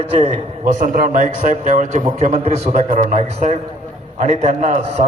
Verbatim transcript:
वसंतराव नाईक साहेब, त्यावेळेचे मुख्यमंत्री सुधाकरराव नाईक साहेब आणि त्यांना